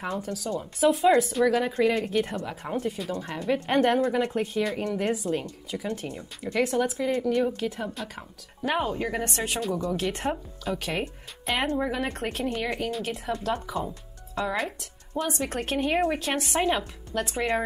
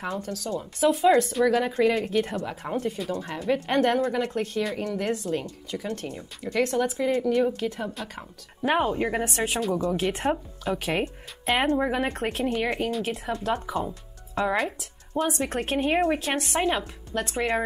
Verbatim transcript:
account and so on. So first, we're gonna create a GitHub account if you don't have it, and then we're gonna click here in this link to continue. Okay, so let's create a new GitHub account. Now you're gonna search on Google GitHub, okay, and we're gonna click in here in github dot com. All right. Once we click in here, we can sign up. Let's create our